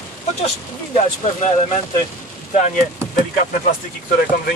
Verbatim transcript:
chociaż widać pewne elementy, tanie, delikatne plastiki, które konwencjonalnie